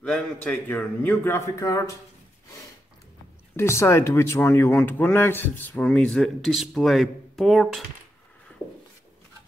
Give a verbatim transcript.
Then take your new graphic card. Decide which one you want to connect. It's, for me, the display port.